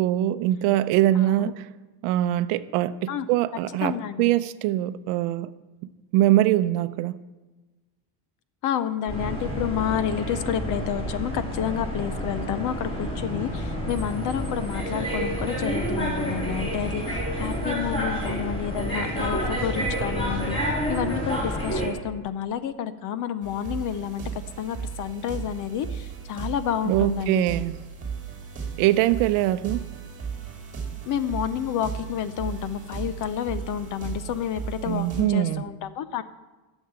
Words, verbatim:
So, ఇంకా ఏదన్నా అవును. ఆహ్, అంటే ఆహ్, ఆ! ఎక్కువ ఆహ్, ఖచ్చితంగా అండి. హ్యాపీయెస్ట్ ఆహ్, మెమరీ ఉందా అక్కడ? ఆ! ఉందండి. అంటే ఇప్పుడు మా రిలేటివ్స్ కూడా ఎప్పుడైతే వచ్చామో ఖచ్చితంగా ఆ ప్లేస్‌కి వెళ్తాము. అక్కడ కూర్చొని మేమందరం కూడా మాట్లాడుకోవడం కూడా జరుగుతూ ఉంటుందండి. అంటే అది హ్యాపీ మూమెంట్ కానివ్వండి, ఏదన్నా లైఫ్ గురించి కానివ్వండి, ఇవన్నీ కూడా డిస్కస్ చేస్తూ ఉంటాం. అలాగే ఇక్కడక మనం మార్నింగ్ వెళ్ళామంటే ఖచ్చితంగా అక్కడ సన్‌రైజ్ అనేది చాలా ఓకే. బావుంటుందండి. ఏ టైంకెళ్ళేవాళ్ళు? మేము మార్నింగ్ వాకింగ్ వెళ్తూ ఉంటాము. ఐదు కల్లా వెళ్తూ ఉంటామండి. సో, మేము ఎప్పుడైతే హుహు. వాకింగ్ చేస్తూ ఉంటామో